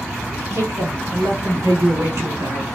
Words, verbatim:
Take that and let them take you away to your bag.